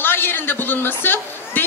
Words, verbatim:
olay yerinde bulunması